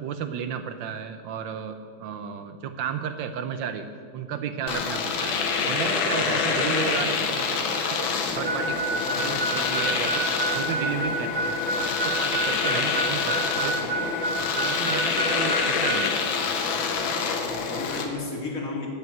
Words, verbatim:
वो सब लेना पड़ता है और अ, जो काम करते हैं कर्मचारी, उनका भी ख्याल रखना पड़ता है। भले जैसे डिलीवरी वाले थर्ड पार्टी सर्विस जो भी है, जो भी डिलीवरी करते हैं, अच्छे काम करते हैं उनका, लेकिन लेकिन यहाँ पे कोई ऐसा नहीं है। तो आपने स्विगी का नाम लिया?